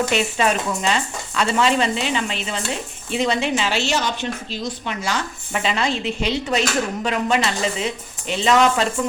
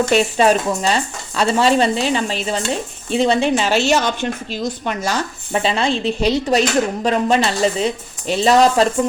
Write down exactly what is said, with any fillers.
டேஸ்ட்டாக இருக்குங்க. அது மாதிரி வந்து நம்ம இது வந்து இது வந்து நிறைய ஆப்ஷன்ஸுக்கு யூஸ் பண்ணலாம். பட் ஆனால் இது ஹெல்த் வைஸ் ரொம்ப ரொம்ப நல்லது. எல்லா பருப்புங்க